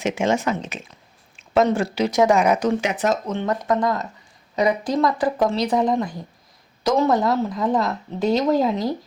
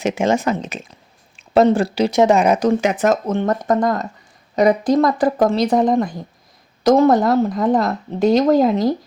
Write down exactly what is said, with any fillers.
असे त्याला सांगितले. पण मृत्यूच्या दारातून त्याचा उन्मत्तपणा रत्ती मात्र कमी झाला नाही. तो मला म्हणाला, देवयानी